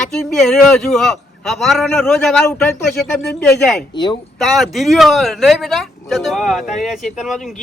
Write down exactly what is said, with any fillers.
આચી બે રહ્યો છું હ હવારોને રોજ હવાર ઉઠાય તો ખેતર જઈને બે જાય એવું તા ધીર્યો નહીં બેટા ચતુર તારી ખેતરમાં તું